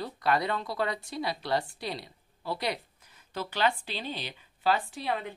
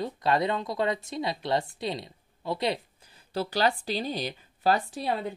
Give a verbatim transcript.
কাদের অঙ্ক করাচ্ছি না ক্লাস টেনের। ওকে, তো ক্লাস টেনের ফার্স্টেই আমাদের